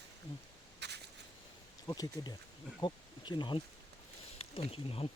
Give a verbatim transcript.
โอเคก็เดี๋ยวคกขี้นอนต้นขี้นอน